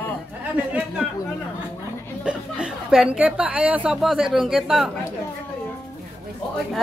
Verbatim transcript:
Ben ketok ayo sapa sik durung ketok.